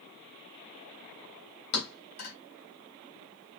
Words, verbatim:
(no speech)